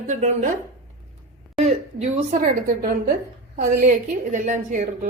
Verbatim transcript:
എടുത്തിട്ടുണ്ട് ജ്യൂസർ എടുത്തിട്ടുണ്ട് അതിലേക്ക് ഇതെല്ലാം ചേർത്തു